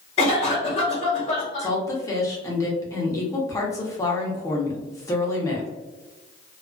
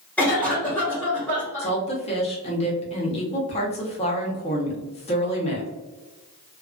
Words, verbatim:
Salt the fish and dip in equal parts of flour and cornmeal. Thoroughly mix.